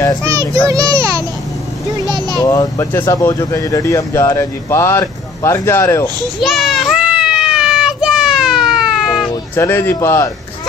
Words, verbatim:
Ice cream और बच्चे सब हो चुके हैं जी रेडी। हम जा रहे हैं जी पार्क। पार्क जा रहे हो? तो चले जी पार्क।